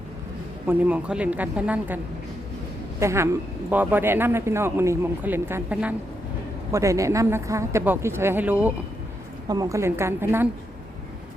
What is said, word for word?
วันนี้มองเขาเล่นการพนันกันแต่หามบอบอแนะนำนะพี่น้องวันนี้มองเขาเล่นการพนันบอได้แนะนำนะคะแต่บอกที่เฉยให้รู้ว่ามองเขาเล่นการพนัน